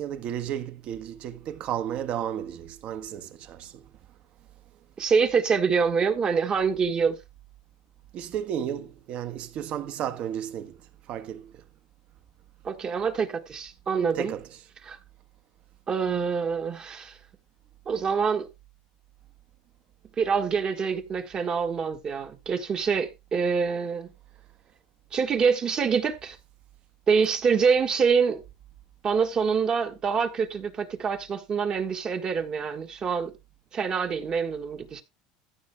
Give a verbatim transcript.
ya da geleceğe gidip gelecekte kalmaya devam edeceksin. Hangisini seçersin? Şeyi seçebiliyor muyum? Hani hangi yıl? İstediğin yıl, yani istiyorsan bir saat öncesine git. Fark etmiyor. Okey ama tek atış. Tek Anladım. atış. Ee, O zaman biraz geleceğe gitmek fena olmaz ya. Geçmişe e, çünkü geçmişe gidip değiştireceğim şeyin bana sonunda daha kötü bir patika açmasından endişe ederim yani. Şu an fena değil, memnunum gidiş.